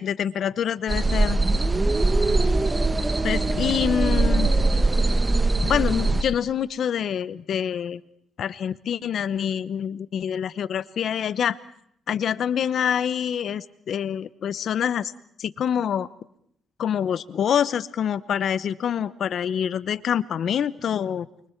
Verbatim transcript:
de temperaturas debe ser. Pues, y bueno, yo no sé mucho de, de Argentina ni, ni de la geografía de allá. Allá también hay este, pues zonas así como, como boscosas, como para decir, como para ir de campamento, o,